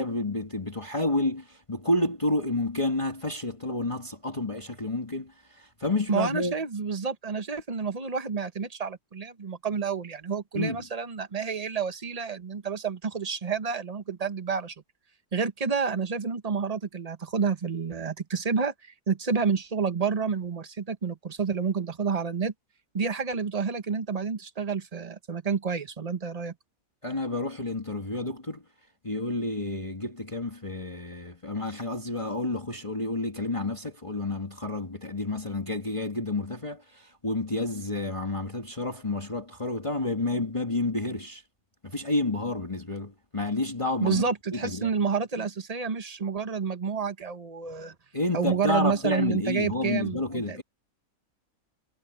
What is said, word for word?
بت- بتحاول بكل الطرق الممكنه انها تفشل الطلبه وانها تسقطهم باي شكل ممكن. فمش ما هو انا ما شايف بالظبط، انا شايف ان المفروض الواحد ما يعتمدش على الكليه في المقام الاول. يعني هو الكليه مم. مثلا ما هي الا وسيله ان انت مثلا بتاخد الشهاده اللي ممكن تقدم بيها على شغل. غير كده انا شايف ان انت مهاراتك اللي هتاخدها في ال... هتكتسبها هتكتسبها من شغلك بره، من ممارستك، من الكورسات اللي ممكن تاخدها على النت. دي الحاجه اللي بتؤهلك ان انت بعدين تشتغل في في مكان كويس. ولا انت ايه رايك؟ انا بروح الانترفيو يا دكتور، يقول لي جبت كام في في اما حاجه، قصدي بقى اقول له اخش، اقول لي يقول لي كلمني عن نفسك، فاقول له انا متخرج بتقدير مثلا جيد, جيد جدا مرتفع وامتياز مع مع مرتبه الشرف في مشروع التخرج. طبعا ما ما- ما بينبهرش، مفيش اي انبهار بالنسبه له، ماليش دعوه بمجموع بالظبط، تحس ان الجي. المهارات الاساسيه مش مجرد مجموعك او او انت مجرد بتعرف مثلا تعمل انت ايه، جايب هو بالنسبه كام له او كده.